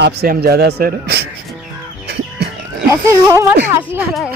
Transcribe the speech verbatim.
आपसे हम ज़्यादा सर ऐसे रो मत, हंसी आ रहा है।